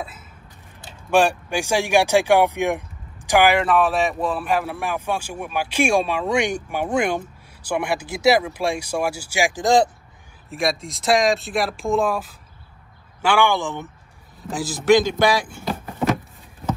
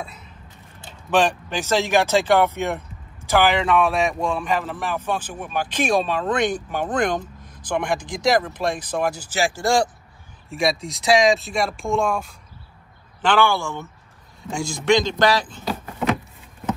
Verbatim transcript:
But they say you got to take off your tire and all that. Well, I'm having a malfunction with my key on my ring, my rim. So I'm going to have to get that replaced. So I just jacked it up. You got these tabs you got to pull off. Not all of them. And just bend it back.